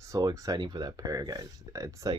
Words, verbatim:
so exciting for that pair, guys. It's like